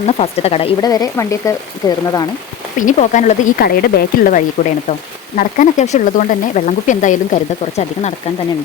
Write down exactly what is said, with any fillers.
ഇന്ന് ഫസ്റ്റത്തെ കട. ഇവിടെ വരെ വണ്ടിയൊക്കെ കയറുന്നതാണ്. അപ്പോൾ ഇനി പോകാനുള്ളത് ഈ കടയുടെ ബാക്കിലുള്ള വഴി കൂടെയാണ് കേട്ടോ. നടക്കാൻ അത്യാവശ്യം ഉള്ളതുകൊണ്ട് തന്നെ വെള്ളം കുപ്പി എന്തായാലും കരുതുക. കുറച്ചധികം നടക്കാൻ തന്നെ ഉണ്ട്.